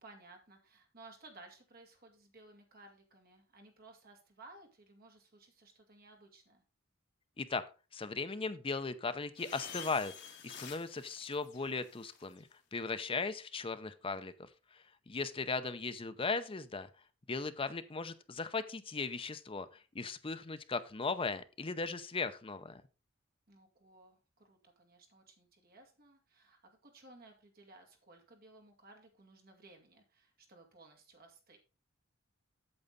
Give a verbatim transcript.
Понятно. Ну а что дальше происходит с белыми карликами? Они просто остывают или может случиться что-то необычное? Итак, со временем белые карлики остывают и становятся все более тусклыми, превращаясь в черных карликов. Если рядом есть другая звезда, белый карлик может захватить ее вещество и вспыхнуть как новое или даже сверхновое. Ого, круто, конечно, очень интересно. А как ученые определяют, сколько белому карлику нужно времени, чтобы полностью остыть?